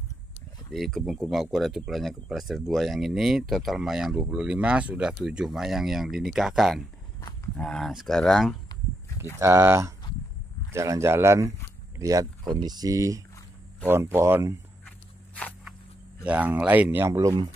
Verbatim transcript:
Di kebun kurma ukuran tuplannya ke plaster dua yang ini total mayang dua puluh lima, sudah tujuh mayang yang dinikahkan. Nah, sekarang kita jalan-jalan lihat kondisi pohon-pohon yang lain yang belum